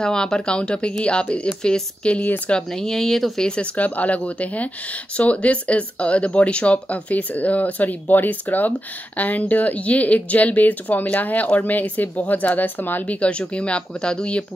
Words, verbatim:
वहाँ पर काउंटर पे कि आप फेस के लिए स्क्रब नहीं है ये, तो फेस स्क्रब अलग होते हैं. So this is the body shop face sorry body scrub, and ये एक जेल बेस्ड फॉर्मूला है और मैं इसे बहुत ज़्यादा इस्तेमाल भी कर चुकी हूँ. मैं आपको बता दूँ ये